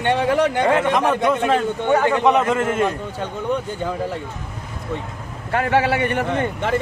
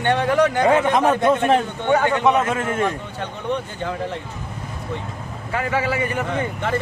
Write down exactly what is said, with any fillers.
নেমে গেল আমার দোষ নাই ওই আগে গলা ধরে দিই ছাল করব যে ঝামেলা লাগে ওই গাড়ি ভাগে লাগিয়েছিল তুমি গাড়ি